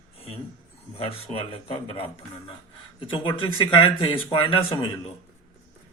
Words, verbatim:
इन verse वाले का graph बनाना। तो तुमको ट्रिक सिखाए थे, इसको आईना समझ लो।